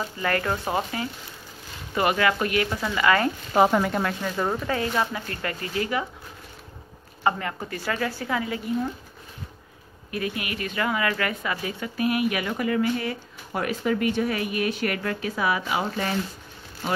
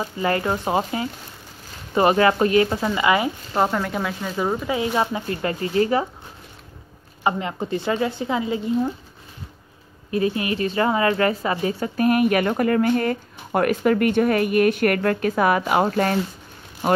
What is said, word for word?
बहुत लाइट और सॉफ्ट हैं। तो अगर आपको ये पसंद आए तो आप हमें कमेंट्स में ज़रूर बताइएगा, अपना फ़ीडबैक दीजिएगा। अब मैं आपको तीसरा ड्रेस सिखाने लगी हूँ। ये देखिए, ये तीसरा हमारा ड्रेस आप देख सकते हैं येलो कलर में है और इस पर भी जो है ये शेड वर्क के साथ आउटलाइंस